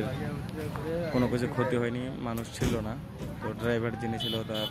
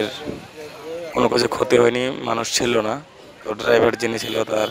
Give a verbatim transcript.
কোনো কিছু ক্ষতি হয়নি, মানুষ ছিল না। তো ড্রাইভার যিনি ছিল তার